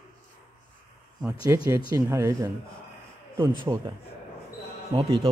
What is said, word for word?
啊，节节进，还有一点顿挫感，毛笔都。